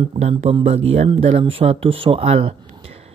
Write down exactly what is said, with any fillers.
dan pembagian dalam suatu soal.